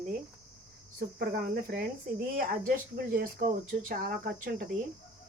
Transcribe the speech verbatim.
ఇది సూపర్గా ఉంది ఫ్రెండ్స్. ఇది అడ్జస్టబుల్ చేసుకోవచ్చు, చాలా ఖర్చు ఉంటుంది.